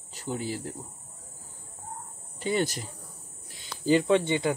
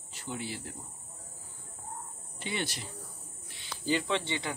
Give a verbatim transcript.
ছড়িয়ে দেব। ঠিক আছে, এরপর যেটা